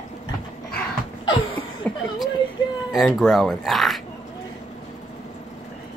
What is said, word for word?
Oh my God. And growling. Ah!